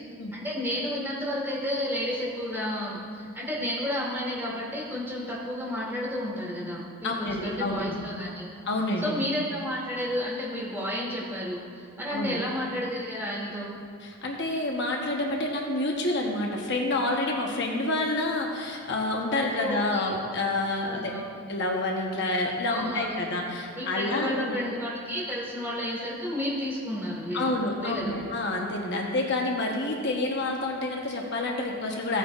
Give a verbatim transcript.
అంటే నేను విన్నంత వరకైతే లేడీస్ ఎక్కువగా అంటే నేను గూడా అమ్మాయినే గాబట్టి కొంచెం తక్కువగా మాట్లాడుతూ ఉంటారు గదా! ఇప్పుడు అవునండి. ఎస్పెషల్లీ అవును. బాయ్స్‌తో గాని. సో, అవునండి. మీరెట్లా మాట్లాడారు? అంటే మీరు బాయ్ అని చెప్పారు. మరంటే అవును. ఎలా మాట్లాడగలిగారు ఆయనతో? అంటే మాట్లాడడం అంటే నాకు మ్యూచువల్ అనమాట. ఫ్రెండ్ ఆల్రెడీ మా ఫ్రెండ్ వాళ్ళ ఆహ్, ఉంటారు కదా! ఓకే. ఆహ్, అదే లవ్ అని ఇట్లా ఇలా ఉంటాయి అవునవును. కదా! మీ ఫ్రెండ్ అలా వాళ్ళ అనమాట. ఫ్రెండ్ వాళ్ళకి తెలిసిన వాళ్ళయ్యేసరికి మీరు తీసుకున్నారు వీళ్ళు. అవును. అంతే అవును. గదా! ఆ! అంతేనండి. అంతే కానీ మరీ తెలియని వాళ్ళతో అంటే గనక చెప్పాలంటే రిక్వెస్ట్‌లు గూడా